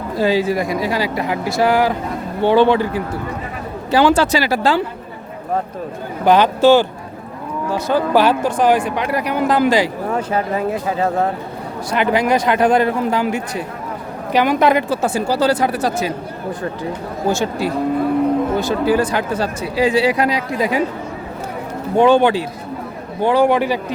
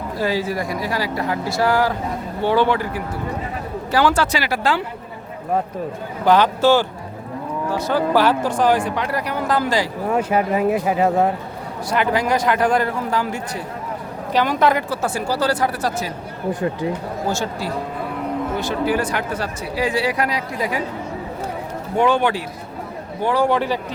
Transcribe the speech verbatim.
এই যে দেখেন এখানে একটা হাড্ডিসার বড় বডির কিন্তু। কেমন চাচ্ছেন এটার দাম? বাহাত্তর। বাহাত্তর দর্শক বাহাত্তর চাওয়া হয়েছে। পাটিরা কেমন দাম দেয়? ষাট ভেঙে ষাট হাজার ষাট ভেঙে ষাট হাজার এরকম দাম দিচ্ছে। কেমন টার্গেট করতেছেন? কত হলে ছাড়তে চাচ্ছেন? পঁয়ষট্টি। পঁয়ষট্টি পঁয়ষট্টি হলে ছাড়তে চাচ্ছে। এই যে এখানে একটি দেখেন বড় বডির বড় বডির একটি